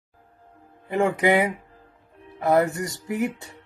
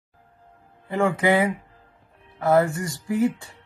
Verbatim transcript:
Hello Ken, uh, this is Pete.